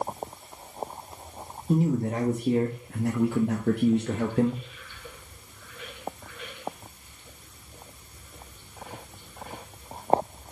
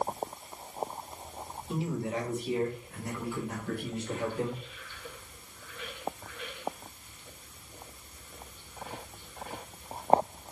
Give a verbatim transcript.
He knew that I was here and that we could not refuse to help him.